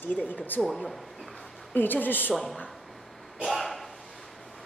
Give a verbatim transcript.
的一个作用。雨就是水嘛，